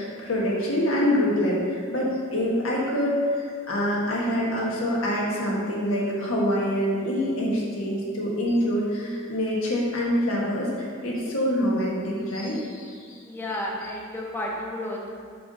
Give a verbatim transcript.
production and good life. But if I could, uh, I had also add something like Hawaiian e-exchange to include nature and flowers. It's so romantic, right? Yeah, and your partner would also.